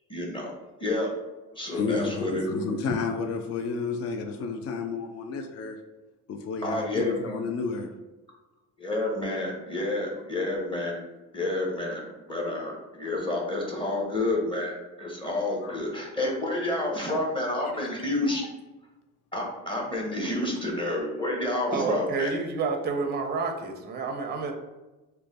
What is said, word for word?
You know, yeah. So you that's what it is. Some time with her for, you know what I'm saying? Got to spend some time on, on this earth before you uh, yeah, get on the new earth. Yeah, man. Yeah, yeah, man. Yeah, man. But uh, yeah, it's all, it's all good, man. It's all good. Hey, where y'all from, man? I'm in Houston. I'm I'm in the Houston area. Where y'all oh, from, okay. man? You, you out there with my Rockets, man. I'm in, I'm in